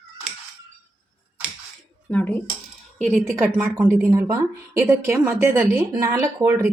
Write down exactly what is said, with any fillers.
ನೋಡಿ ಈ ರೀತಿ ಕಟ್ ಮಾಡ್ಕೊಂಡಿದ್ದೀನಲ್ವಾ, ಇದಕ್ಕೆ ಮಧ್ಯದಲ್ಲಿ ನಾಲ್ಕು ಹೋಲ್ ರೀತಿ